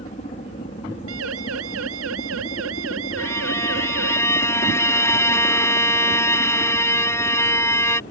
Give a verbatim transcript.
(no speech)